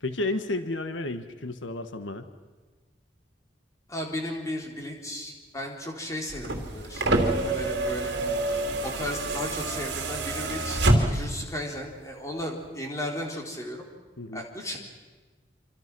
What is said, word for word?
Peki en sevdiğin anime ne? İlk üçünü sıralarsan bana. Ha, benim bir Bleach. Ben çok şey seviyorum böyle işte. Böyle, böyle, o tarz daha çok sevdiğimden biri Bleach. Jujutsu Kaisen. Yani onu yenilerden çok seviyorum. Yani üç